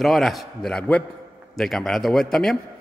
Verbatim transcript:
Cuatro horas de la web, del campeonato web también.